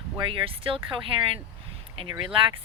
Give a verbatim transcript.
where you're still coherent and you're relaxed